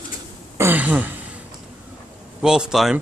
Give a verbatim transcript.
Wolf time.